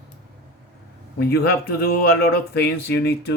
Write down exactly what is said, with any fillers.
When you have to do a lot of things, you need to